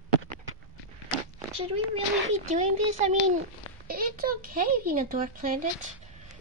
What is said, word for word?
Should we really be doing this? I mean, it's okay being a dwarf planet.